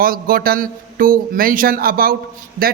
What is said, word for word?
forgotten to mention about that